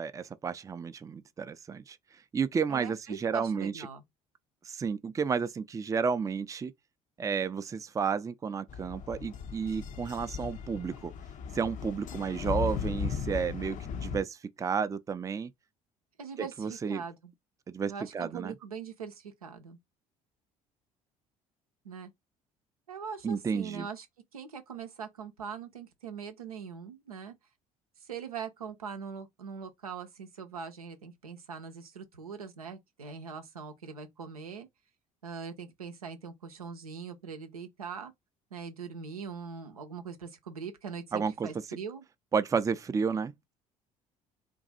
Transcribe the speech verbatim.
É, essa parte realmente é muito interessante. E o que mais, É, assim, sempre acho geralmente legal. sim, o que mais, assim, que geralmente, eh, vocês fazem quando acampa e e com relação ao público? Se é um público mais jovem, se é meio que diversificado também? É O que é que você diversificado. é Eu acho que é um diversificado, né? público bem diversificado, né. Eu acho assim, né, eu Entendi. acho que quem quer começar a acampar não tem que ter medo nenhum, né. Se ele vai acampar num lo num local, assim, selvagem, ele tem que pensar nas estruturas, né, que é em relação ao que ele vai comer, hã, ele tem que pensar em ter um colchãozinho para ele deitar, né, e dormir, um alguma coisa para se cobrir, porque à noite Alguma sempre coisa faz pra se frio. pode fazer frio, né?